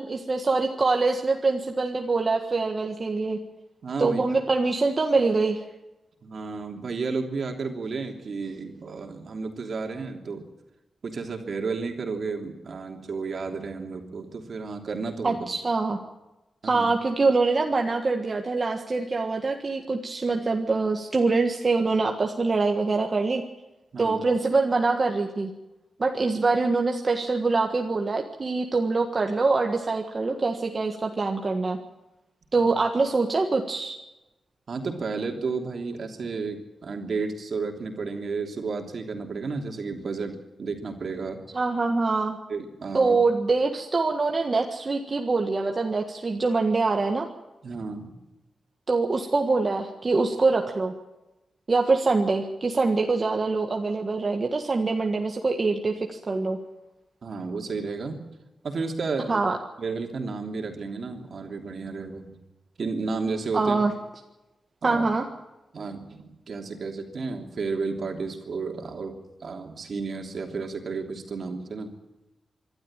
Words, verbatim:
इसमें sorry college में principal ने बोला है फेयरवेल के लिए, हाँ तो वो भैया। हमें परमिशन तो मिल गई। हाँ भैया लोग भी आकर बोले कि अ, हम लोग तो जा रहे हैं, तो कुछ ऐसा फेयरवेल नहीं करोगे अ, जो याद रहे हम लोग को, तो फिर हाँ करना तो होगा। अच्छा। हाँ हाँ क्योंकि उन्होंने ना मना कर दिया था लास्ट ईयर, क्या हुआ था कि कुछ मतलब स्टूडेंट्स थे, उन्होंने आपस में लड़ाई वगैरह कर ली, तो हाँ प्रिंसिपल मना कर रही थी। बट इस बार उन्होंने स्पेशल बुला के बोला है कि तुम लोग कर लो और डिसाइड कर लो कैसे क्या इसका प्लान करना है। तो हाँ। आपने सोचा है कुछ? हाँ तो पहले तो भाई ऐसे डेट्स रखने पड़ेंगे, शुरुआत से ही करना पड़ेगा ना, जैसे कि बजट देखना पड़ेगा। हाँ हाँ हाँ। तो आ, डेट्स तो उन्होंने नेक्स्ट वीक की बोली है, मतलब नेक्स्ट वीक जो मंडे आ रहा है ना, हाँ तो उसको बोला है कि उसको रख लो, या फिर संडे, कि संडे को ज्यादा लोग अवेलेबल रहेंगे, तो संडे मंडे में से कोई एक डे फिक्स कर लो। हाँ वो सही रहेगा। और फिर उसका हाँ। फेयरवेल का नाम भी रख लेंगे ना, और भी बढ़िया रहेगा। कि नाम जैसे आ, होते हैं हाँ आ, हाँ। आ, कैसे कह सकते हैं, फेयरवेल पार्टीज फॉर और सीनियर्स, या फिर ऐसे करके कुछ तो नाम होते हैं ना।